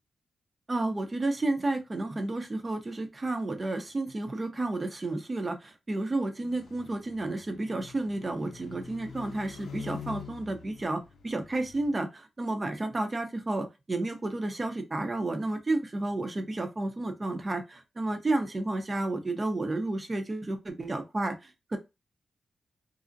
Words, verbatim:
啊，我觉得现在可能很多时候就是看我的心情或者看我的情绪了。比如说我今天工作进展的是比较顺利的，我整个今天状态是比较放松的，比较比较开心的。那么晚上到家之后也没有过多的消息打扰我，那么这个时候我是比较放松的状态。那么这样的情况下，我觉得我的入睡就是会比较快，可